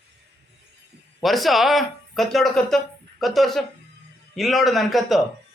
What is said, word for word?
ಒರೆಸೋ ಕತ್ತು ನೋಡು, ಕತ್ತು ಕತ್ತು ಒರೆಸು. ಇಲ್ಲಿ ನೋಡು ನನ್ನ ಕತ್ತು.